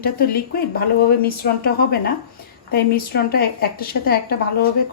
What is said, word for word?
এটা তো লিকুইড, ভালোভাবে মিশ্রণটা হবে না, তাই মিশ্রণটা একটার সাথে একটা ভালোভাবে